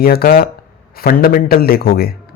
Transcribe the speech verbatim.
दुनिया का फंडामेंटल देखोगे